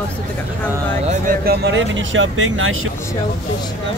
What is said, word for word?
After the handbags. Uh, welcome, Marie. Mini shopping, nice shopping. Shellfish.